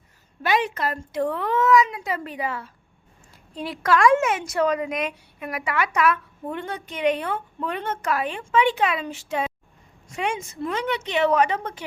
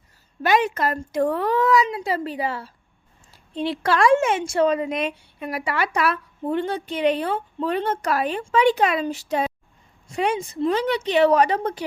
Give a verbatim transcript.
Welcome to அண்ணன் தம்பிடா. இன்னைக்கு காலையில் எழுந்த உடனே எங்கள் தாத்தா முருங்கைக்கீரையும் முருங்கைக்காயும் படிக்க ஆரம்பிச்சிட்டார். ஃப்ரெண்ட்ஸ், முருங்கைக்கீரை உடம்புக்கு